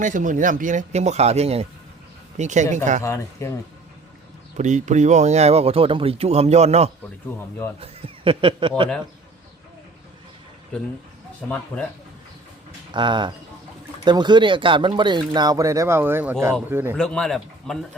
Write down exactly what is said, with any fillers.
ในสมุนนี่น้ำเพียงนี่เพียงบ่ขาเพียงไงเพียงแข้งเพียงขาเพียงพอดีพอดีว่าง่ายๆว่าขอโทษน้ำพอดีจุหำย้อนเนาะพอดีจุหำย้อนพอแล้วจนสมัติคนแล้วอ่าแต่เมื่อคืนนี่อากาศมันไม่ได้หนาวไปได้ได้เปล่าเอ้ยอากาศเมื่อคืนนี่เลิกมาแบบมัน